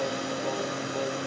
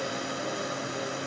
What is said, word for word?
(no speech)